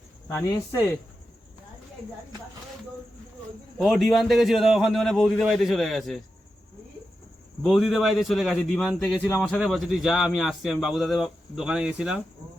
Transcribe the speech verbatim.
রানী এসছে ও ডিমান্ড থেকে ছিল ওখান থেকে মানে বৌদিদের বাড়িতে চলে গেছে বৌদিদের বাড়িতে চলে গেছে ডিমান্ড থেকে ছিল আমার সাথে বলছে তুই যা আমি আসছি আমি বাবু দাদের দোকানে গেছিলাম